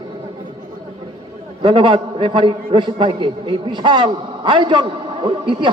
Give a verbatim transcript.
ধন্যবাদ রেফারি রশিদ ভাইকে এই বিশাল আয়োজন ইতিহাস